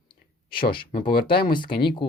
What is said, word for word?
Що ж, ми повертаємось з канікул